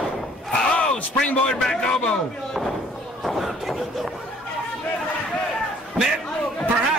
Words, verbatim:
Oh, springboard back elbow. Perhaps.